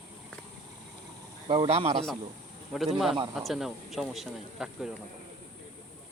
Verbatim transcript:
বা ওটা আমার ছিল, ওটা তোমার? আচ্ছা নাও, সমস্যা নাই, রাগ করো না।